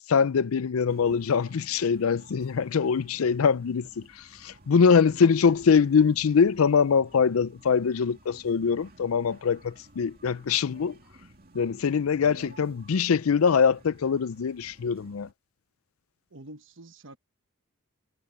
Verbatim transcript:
sen de benim yanıma alacağım bir şeydensin yani o üç şeyden birisi. Bunu hani seni çok sevdiğim için değil, tamamen fayda faydacılıkla söylüyorum. Tamamen pragmatist bir yaklaşım bu. Yani seninle gerçekten bir şekilde hayatta kalırız diye düşünüyorum ya. Olumsuz şart